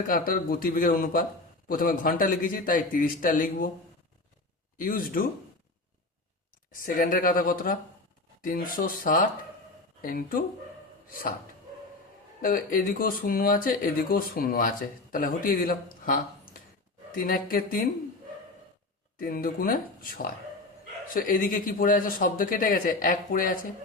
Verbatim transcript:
কাঁটার গতিবেগের অনুপাত, প্রথমে ঘন্টা লিখেছি তাই তিরিশটা লিখব। ইউজ টু সেকেন্ডের কাঁটা কতটা, তিনশো ষাট ইন্টু ষাট। দেখো এদিকেও শূন্য আছে এদিকেও শূন্য আছে, তাহলে হটিয়ে দিলাম। হ্যাঁ, তিন এককে তিন, তিন দুগুণে ছয়। সো এদিকে কি পড়ে আছে, শব্দ কেটে গেছে, এক পড়ে আছে।